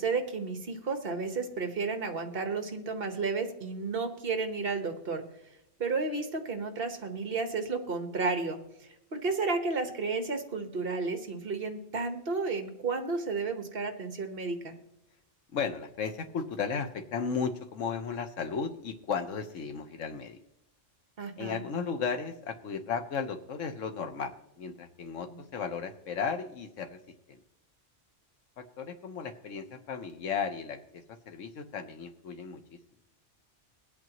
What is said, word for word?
Sucede que mis hijos a veces prefieren aguantar los síntomas leves y no quieren ir al doctor, pero he visto que en otras familias es lo contrario. ¿Por qué será que las creencias culturales influyen tanto en cuándo se debe buscar atención médica? Bueno, las creencias culturales afectan mucho cómo vemos la salud y cuándo decidimos ir al médico. En Ajá, algunos lugares, acudir rápido al doctor es lo normal, mientras que en otros se valora esperar y ser resistente. Factores como la experiencia familiar y el acceso a servicios también influyen muchísimo.